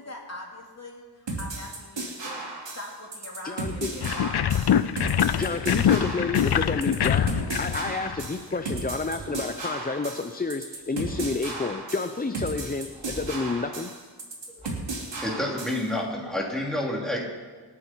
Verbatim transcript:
that obviously I'm asking you to stop looking around. John, can you tell this lady to look at me, Jack? I, I asked a deep question, John. I'm asking about a contract, about something serious, and you send me an acorn. John, please tell Adrian that doesn't mean nothing. It doesn't mean nothing. I do know what an egg